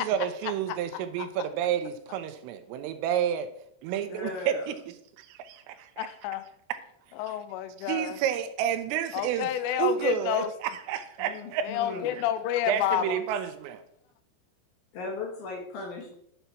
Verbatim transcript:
These are the shoes that should be for the baddies' punishment. When they bad, make them baddies. Oh my God. She said, and this okay, is they don't get good. No, they don't get no red. That should be their punishment. That looks like punishment.